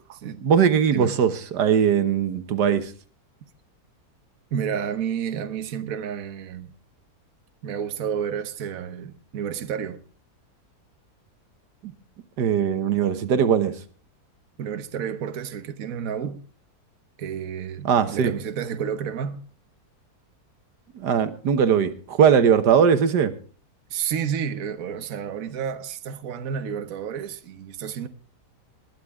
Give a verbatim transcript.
¿Vos de qué equipo Dime. sos ahí en tu país? Mira, a mí, a mí siempre me, me ha gustado ver a este al Universitario. Eh, ¿universitario cuál es? Universitario de Deportes, el que tiene una U, eh, Ah, la sí. camiseta es de color crema. Ah, nunca lo vi. ¿Juega la Libertadores ese? Sí, sí, eh, o sea, ahorita se está jugando en la Libertadores y está haciendo.